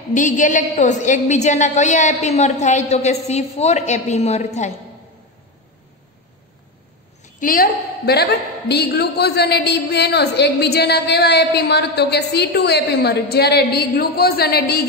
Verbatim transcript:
D galactose એકબીજાના કયા એપીમર થાય તો કે સી ફોર એપીમર થાય. ક્લિયર? બરાબર. ડી ગ્લુકોઝ અને ડી મેનોઝ એકબીજાના કેવા એપીમર તો કે સી ટુ એપીમર. જ્યારે ડી ગ્લુકોઝ અને ડી